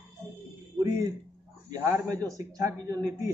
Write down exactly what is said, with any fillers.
पूरी बिहार में जो शिक्षा की जो नीति